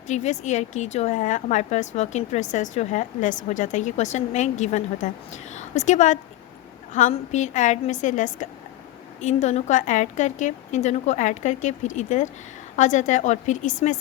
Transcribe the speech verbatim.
Previous year की जो है हमारे पास वर्क इन प्रोसेस जो है लेस हो जाता है, ये क्वेश्चन में गिवन होता है। उसके बाद हम फिर ऐड में से लेस इन दोनों का ऐड करके इन दोनों को ऐड करके फिर इधर आ जाता है और फिर इसमें